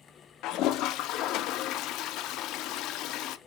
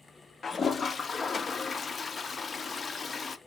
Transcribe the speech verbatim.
(no speech)